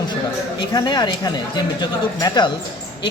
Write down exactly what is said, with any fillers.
অংশটা এখানে আর এখানে যে যতটুকু মেটাল